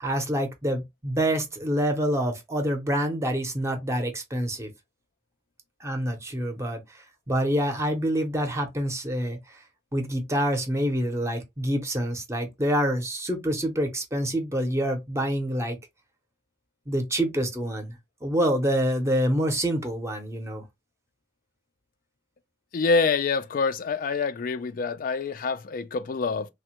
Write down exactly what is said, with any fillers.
as like the best level of other brand that is not that expensive. I'm not sure, but but yeah, I believe that happens uh, with guitars, maybe like Gibsons. Like they are super super expensive, but you're buying like the cheapest one. Well, the the more simple one, you know. Yeah, yeah, of course. I, I agree with that. I have a couple of